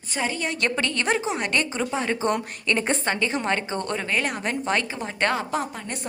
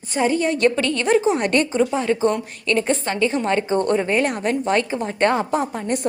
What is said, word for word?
சரியா எப்படி இவருக்கும் அதே குரூப்பா இருக்கும்? எனக்கு சந்தேகமா இருக்கு. ஒருவேளை அவன் வாய்க்கு வாட்ட அப்பா அப்பான்னு